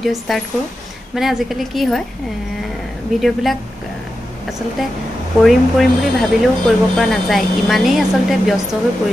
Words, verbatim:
video start কৰো মানে আজিকালি কি হয় ভিডিও বিলাক আসলতে কৰিম কৰিম বুলি ভাবিলেও কৰিব পৰা নাযায় ইমানেই আসলতে ব্যস্ত হৈ